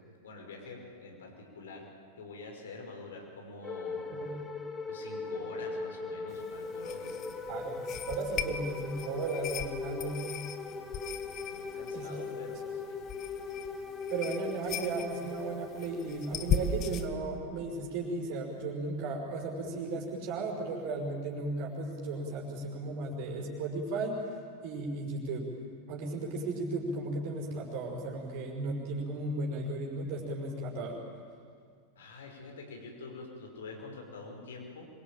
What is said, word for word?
Bueno, el viaje en particular que voy a hacer va a durar como pues, cinco horas más o menos para todo. Claro, ahora sí que cinco horas caminando. Cansado, pero Pero bueno, ya creamos una buena playlist. A mí mira que yo no, me dices que Deezer, yo nunca, o sea, pues sí la he escuchado, pero realmente nunca, pues yo, o sea, yo soy como más de Spotify y, y YouTube. Aunque siento que es que YouTube como que te mezcla todo, o sea, como que no tiene como un buen algoritmo, entonces te mezcla todo. Ay, fíjate que YouTube lo, lo tuve contratado un tiempo